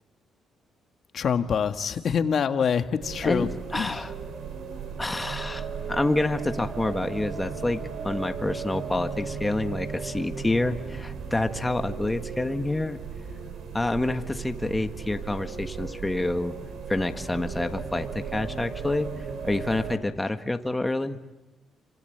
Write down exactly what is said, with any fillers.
trump us in that way. It's true. And, I'm gonna have to talk more about you, as that's like on my personal politics scaling, like a C tier. That's how ugly it's getting here. Uh, I'm gonna have to save the A tier conversations for you for next time, as I have a flight to catch actually. Are you fine if I dip out of here a little early?